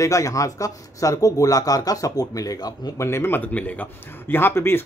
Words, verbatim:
यहाँ इसका सर को गोलाकार का सपोर्ट मिलेगा, बनने में मदद मिलेगा। यहाँ पे भी